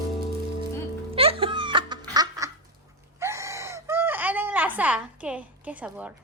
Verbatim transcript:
Anong lasa? Ke, ke sabor?